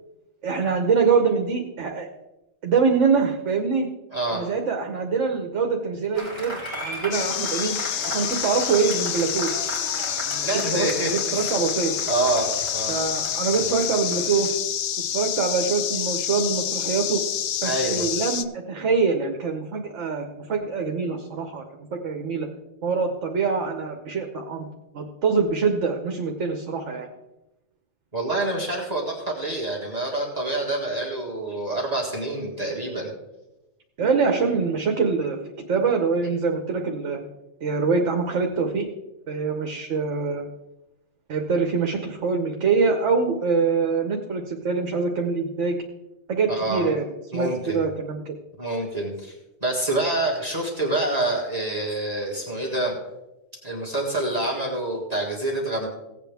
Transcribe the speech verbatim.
احنا عندنا جوده من دي ده مننا فاهمني؟ اه ساعتها احنا عندنا الجوده التمثيليه دي كتير عندنا احمد امين. احنا كنت تعرفوا ايه من بلاتو؟ ناس زي كده اتفرجت على بلطية. اه اه انا كنت اتفرجت على بلاتو، كنت اتفرجت على شويه شويه من مسرحياته بس ايوه لم اتخيل يعني كان مفاجاه مفاجاه جميله الصراحه، كانت مفاجاه جميله. ما وراء الطبيعه انا بشيء بنتظر بشده الموسم الثاني الصراحه يعني. والله انا مش عارف هو اتاخر ليه، يعني ما وراء الطبيعه ده بقاله اربع سنين تقريبا. قال لي عشان المشاكل في الكتابه، اللي هو زي ما قلت لك ال- هي روايه احمد خالد توفيق. فهي مش هي بالتالي في مشاكل في حقوق الملكيه، او آه، نتفليكس بالتالي مش عايزه تكمل انتاج حاجات كتيره اه يعني. سمعت كده ممكن كلام كده. ممكن. بس بقى شفت بقى إيه اسمه ايه ده، المسلسل اللي عمله بتاع جزيرة غم